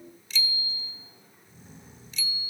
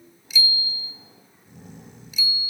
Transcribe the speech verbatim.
(no speech)